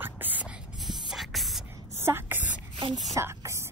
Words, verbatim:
sucks, sucks, sucks, and sucks.